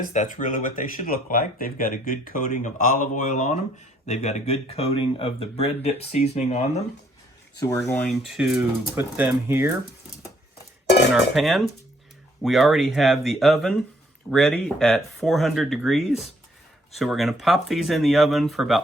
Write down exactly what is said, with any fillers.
That's really what they should look like. They've got a good coating of olive oil on them. They've got a good coating of the bread dip seasoning on them. So we're going to put them here in our pan. We already have the oven ready at four hundred degrees. So we're going to pop these in the oven for about